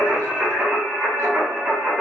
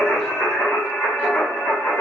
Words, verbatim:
(no speech)